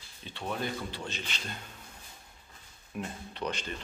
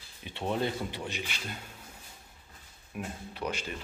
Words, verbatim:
I to aleikum to aġilxti. Ne, to aġti